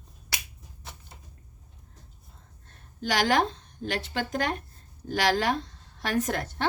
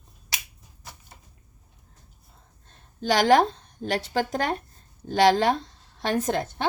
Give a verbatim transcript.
लाला लजपत राय, लाला हंसराज। हाँ,